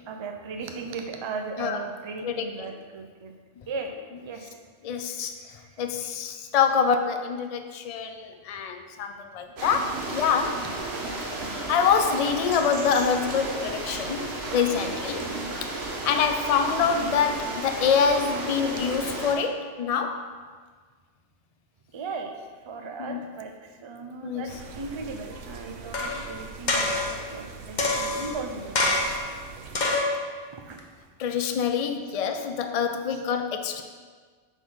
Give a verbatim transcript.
Okay, predict uh, the, uh, Uh, predicting Predicting. work. Okay, okay. Yes. Yes, let's talk about the introduction and something like that. Yeah, I was reading about the earthquake prediction recently, and I found out that the A I is being used for it now. Yeah, for earthquakes. Uh, Yes. that's incredible. I thought predicting earthquakes was impossible. Traditionally, yes, the earthquake are ext-